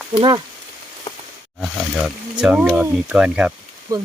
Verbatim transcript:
คุณน่ะเอาดอกสองดอกนี้ก่อนครับ